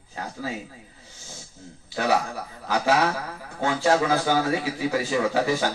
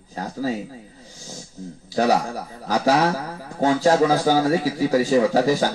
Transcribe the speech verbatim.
ह्यात नाही. चला आता कोणत्या गुणस्थानामध्ये किती परिचय होता ते सांग.